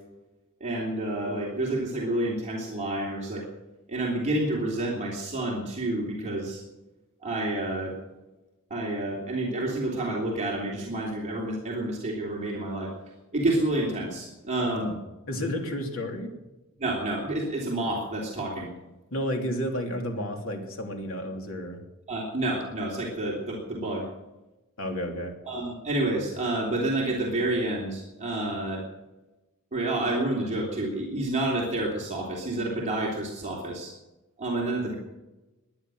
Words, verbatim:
And uh, like there's like this like really intense line where it's like, and I'm beginning to resent my son too because I, uh, I, uh, and every single time I look at him, it just reminds me of every, every mistake I ever made in my life. It gets really intense. Um, is it a true story? No, no, it, it's a moth that's talking. No, like, is it like, are the moth like someone he knows or? Uh, no, no, it's like the, the, the bug. Okay, okay. Um, anyways, uh, but then like at the very end, uh, where, oh, I ruined the joke too. He's not at a therapist's office, he's at a podiatrist's office. Um, and then the,